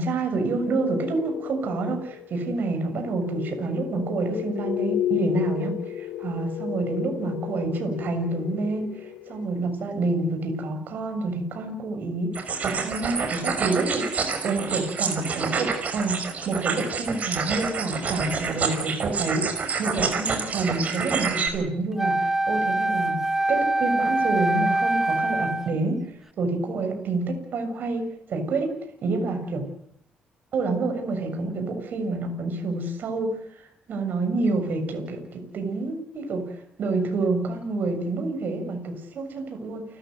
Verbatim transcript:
trai rồi yêu đương rồi kết thúc không có đâu. Thì phim này nó bắt đầu từ chuyện là lúc mà cô ấy được sinh ra như, như thế nào nhá. À, xong rồi đến lúc mà cô ấy trưởng thành lớn lên, xong rồi lập gia đình, rồi thì có con, rồi thì con cô ý và con năm cái các thứ. Rồi kiểu cảm thấy à, một cái bộ phim khá như là cảm thấy của cô ấy như cái anh chồng nó rất là kiểu như là ôi thế nên là kết thúc viên mãn rồi nhưng mà không khó khăn ập đến. Rồi thì cô ấy tìm cách loay hoay giải quyết ý. Ý là kiểu lâu lắm rồi em mới thấy có một cái bộ phim mà nó có chiều sâu, nó nói nhiều về kiểu kiểu cái tính như kiểu đời thường con người đến mức như thế mà kiểu siêu chân thực luôn.